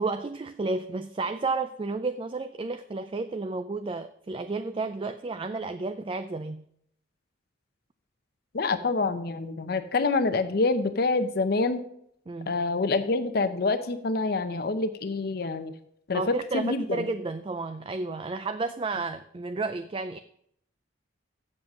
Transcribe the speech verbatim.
هو اكيد في اختلاف، بس عايزه اعرف من وجهة نظرك ايه الاختلافات اللي موجوده في الاجيال بتاعت دلوقتي عن الاجيال بتاعت زمان. لا طبعا، يعني لو هنتكلم عن الأجيال بتاعت زمان امم آه والأجيال بتاعت دلوقتي، فأنا يعني هقول لك إيه، يعني هو في اختلافات كتير اختلافات كتيرة جدا. جدا طبعا، ايوه انا حابه اسمع من رايك يعني.